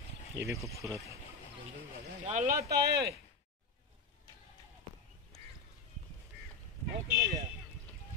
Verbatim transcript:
ये भी खूबसूरत है।